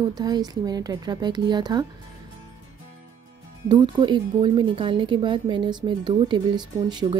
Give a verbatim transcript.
होता है, इसलिए मैंने टेट्रा पैक लिया था। दूध को एक बोल में निकालने के बाद मैंने उसमें दो टेबलस्पून शुगर